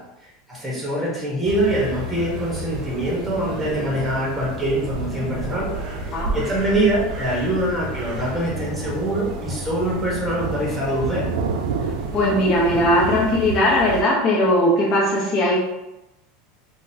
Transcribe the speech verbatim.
acceso restringido y además tienen consentimiento antes de manejar cualquier información personal. Ah. Estas medidas le ayudan a que los datos estén seguros y solo el personal autorizado los ve. Pues mira, me da tranquilidad, la verdad, pero ¿qué pasa si hay